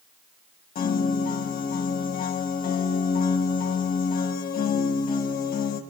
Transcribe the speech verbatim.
(no speech)